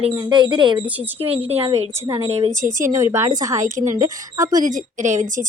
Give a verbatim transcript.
പറയുന്നുണ്ട്. ഇത് രേവതി ചേച്ചിക്ക് വേണ്ടിയിട്ട് ഞാൻ മേടിച്ചതാണ്. രേവതി ചേച്ചി എന്നെ ഒരുപാട് സഹായിക്കുന്നുണ്ട്. അപ്പോൾ ഇത് രേവതി ചേച്ചി